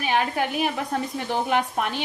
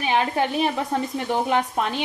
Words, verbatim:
Add कर लिए हैं। बस हम इसमें दो गिलास पानी